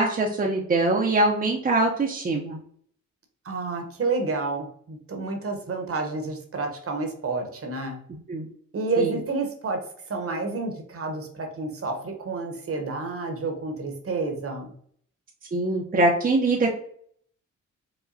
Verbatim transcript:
baixa a solidão e aumenta a autoestima. Ah, que legal. Então, muitas vantagens de se praticar um esporte, né? Uhum. E Sim. existem esportes que são mais indicados para quem sofre com ansiedade ou com tristeza? Sim, para quem lida